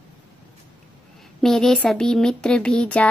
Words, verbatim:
मेरे सभी मित्र भी जा